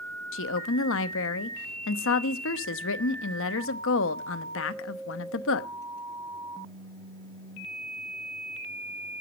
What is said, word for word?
She opened the library and saw these verses written in letters of gold on the back of one of the books.